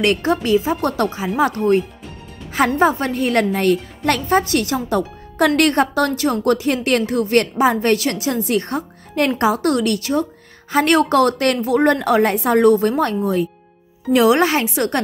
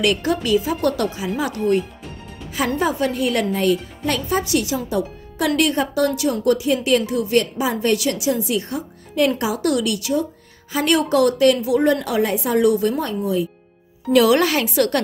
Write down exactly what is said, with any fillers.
để cướp bí pháp của tộc hắn mà thôi. Hắn vào Vân Hy lần này lãnh pháp chỉ trong tộc, cần đi gặp tôn trưởng của Thiên Tiền Thư Viện bàn về chuyện Chân Di Khắc nên cáo từ đi trước. Hắn yêu cầu tên Vũ Luân ở lại giao lưu với mọi người. Nhớ là hành sự cẩn